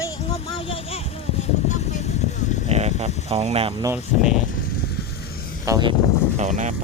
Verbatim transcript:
งมเอาเยอะแยะเลยเนี่ยมันต้องเป็นนี่แหละครับท้องน้ำโน่นเสน่ห์เขาเห็นเขาหน้า